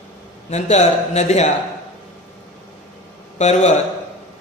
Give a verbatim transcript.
नंतर नद्या, पर्वत,